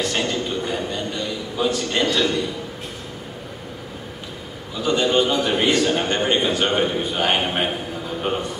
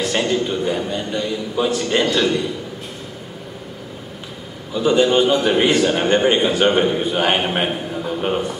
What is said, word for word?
I sent it to them, and I, coincidentally, although that was not the reason, I was very conservative, so Heinemann, you know, there was a lot of